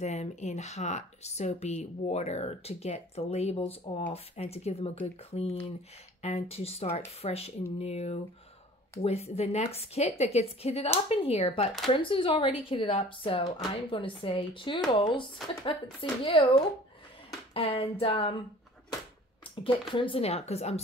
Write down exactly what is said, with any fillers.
them in hot soapy water to get the labels off and to give them a good clean and to start fresh and new with the next kit that gets kitted up in here. But Crimson's already kitted up, so I'm going to say toodles to you and um, get Crimson out because I'm